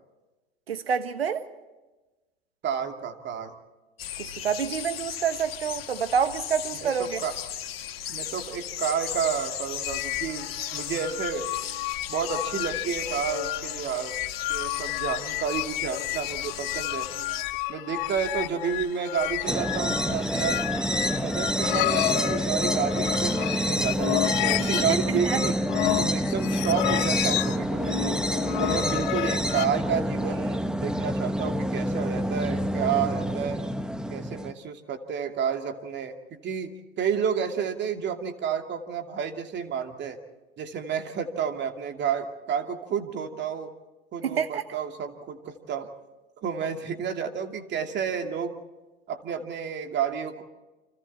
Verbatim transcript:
किसका जीवन? कार का। कार किसी का भी जीवन चूज कर सकते हो, तो बताओ किसका चूज करोगे? तो मैं तो एक कार का करूँगा, क्योंकि मुझे ऐसे बहुत अच्छी लगती है कार के सब जानकारी जानना मुझे पसंद है। मैं देखता है तो जब भी मैं गाड़ी चलाता हूँ सारी गाड़ी एकदम शौक हो जाता हूँ। मैं बिल्कुल एक कार का जीवन देखना चाहता हूँ कि कैसा रहता है, क्या रहता है, कैसे महसूस करते हैं कार्स अपने। क्योंकि कई लोग ऐसे रहते हैं जो अपनी कार को अपना भाई जैसे ही मानते हैं, जैसे मैं करता हूँ। मैं अपने कार को खुद धोता हूँ, खुद वो करता हूँ, सब खुद करता हूँ। तो मैं देखना चाहता हूँ कि कैसे लोग अपने अपने गाड़ियों को